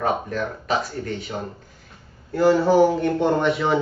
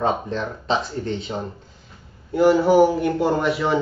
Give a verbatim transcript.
Rappler tax evasion. Yun hong impormasyon